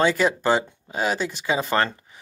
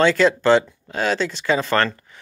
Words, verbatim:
like it, but I think it's kind of fun.